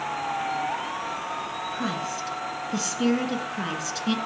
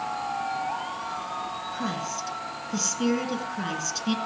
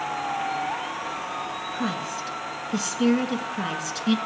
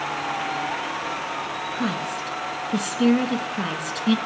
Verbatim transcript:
Christ, the Spirit of Christ.